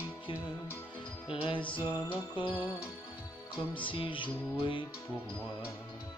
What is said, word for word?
résonne encore comme si joué pour moi.